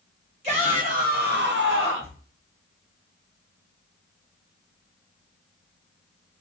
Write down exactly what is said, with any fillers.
Get off!